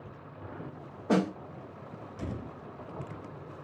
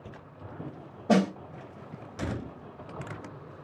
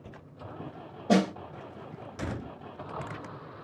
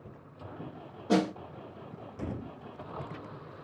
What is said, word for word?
(no speech)